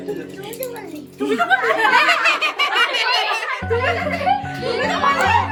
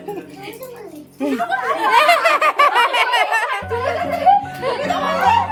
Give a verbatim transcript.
তুমি তো বললি তুমি তো বললি তুমি তো বললি